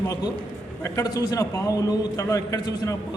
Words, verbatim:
మాకు ఎక్కడ చూసిన పాములు తడ ఎక్కడ చూసిన